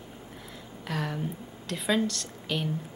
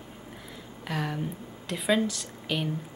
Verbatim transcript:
um, difference in